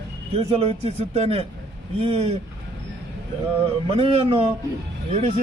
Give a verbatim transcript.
ತಿಳಿಸಲು ಇಚ್ಛಿಸುತ್ತೇನೆ. ಈ ಮನವಿಯನ್ನು ಎಡಿಸಿ